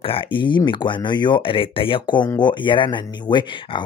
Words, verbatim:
Iyi migwano yo leta ya Kongo yarananiwe